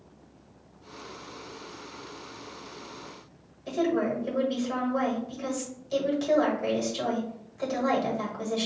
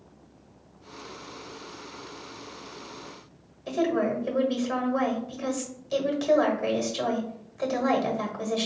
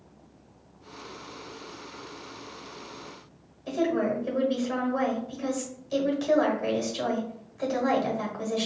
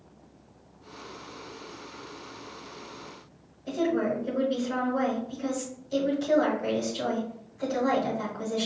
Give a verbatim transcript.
If it were, it would be thrown away, because it would kill our greatest joy, the delight of acquisition.